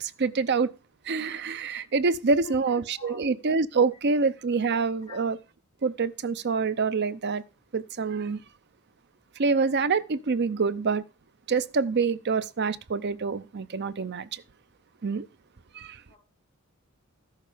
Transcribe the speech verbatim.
split it out. It is there is no option. It is okay with we have uh, put it some salt or like that with some flavors added. It will be good, but just a baked or smashed potato, I cannot imagine. Hmm?